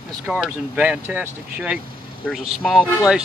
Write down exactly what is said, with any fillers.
This car is in fantastic shape. There's a small place